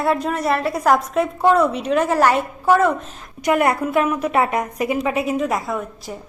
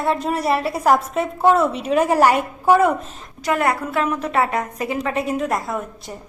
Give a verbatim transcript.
দেখার জন্য চ্যানেলটাকে সাবস্ক্রাইব করো, ভিডিওটাকে লাইক করো। চলো এখনকার মতো টাটা, সেকেন্ড পার্টে কিন্তু দেখা হচ্ছে।